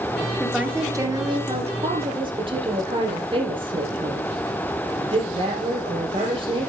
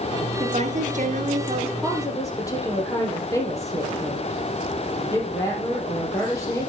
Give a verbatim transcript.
The Franklin General tells positive statistical find the famous slip code. Did Rattler or Gardner Snake